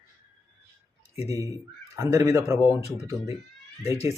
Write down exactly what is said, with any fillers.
ఇది అందరి మీద ప్రభావం చూపుతుంది. దయచేసి